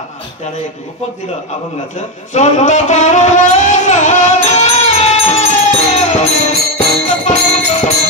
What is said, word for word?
त्याला एक रूपक दिलं अभंगाचं. संत पावला